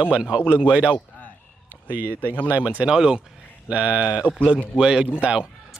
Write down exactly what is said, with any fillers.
Mình hỏi Út Lưng quê đâu, thì tiện hôm nay mình sẽ nói luôn là Út Lưng quê ở Vũng Tàu.